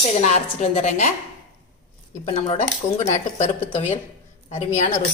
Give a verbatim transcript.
இதை நான் அரைச்சிட்டு வந்துடுறேங்க. இப்போ நம்மளோட கொங்கு நாட்டு பருப்பு துவையல் அருமையான ருசி